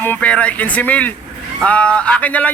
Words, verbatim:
mong pera ay fifteen mil. Uh, akin na lang